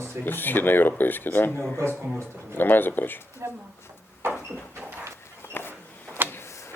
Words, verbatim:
Східноєвропейський, так? Східноєвропейському університеті. Немає заперечень? Немає.